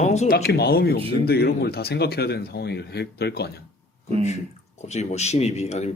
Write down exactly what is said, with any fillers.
딱히 마음이 없는데 이런 걸 다 생각해야 되는 상황이 될 거 아니야. 그렇지. 음. 갑자기 뭐 신입이 아니면